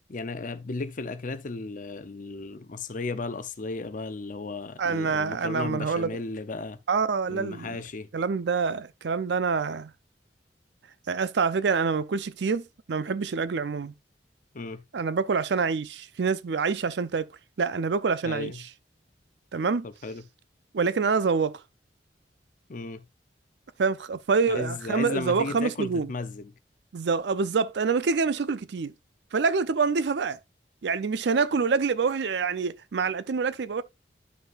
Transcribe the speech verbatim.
يعني بالليك في الأكلات ال- المصرية بقى الأصلية بقى، اللي هو انا انا المكرونة من هقول لك. بالبشاميل بقى، اه لا، المحاشي. الكلام ده الكلام ده انا اصلا على فكره انا ما باكلش كتير. انا ما بحبش الاكل عموما. مم. انا باكل عشان اعيش. في ناس عايشه عشان تاكل، لا انا باكل عشان أيوة. اعيش. تمام. طب حلو. ولكن انا ذواقه. مم. فاهم؟ خ- في عايز خم... عايز لما ذواق تيجي خمس تاكل نجوم. تتمزج. زو... آه بالظبط، انا كده كده مش هاكل كتير. فالاكله تبقى نظيفه بقى. يعني مش هناكل والاكل يبقى وحش، يعني معلقتين والاكل يبقى وحش.